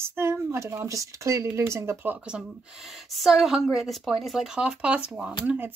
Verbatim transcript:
them. I don't know, I'm just clearly losing the plot because I'm so hungry at this point. It's like half past one. It's